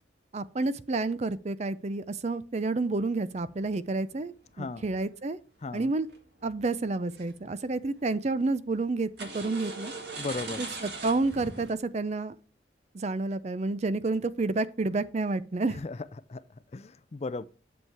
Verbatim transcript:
आपणच प्लॅन करतोय काहीतरी असं त्याच्याकडून बोलून घ्यायचं. आपल्याला हे करायचंय, हां, खेळायचंय आणि हां. मग अभ्यासाला बसायचं. असं काहीतरी त्यांच्याकडूनच बोलून घेतलं, करून घेतलं. बरोबर. ते स्वतःहून करतायत असं त्यांना जाणवलं पाहिजे. म्हणजे जेणेकरून तो फीडबॅक, फीडबॅक नाही वाटणार. बरं.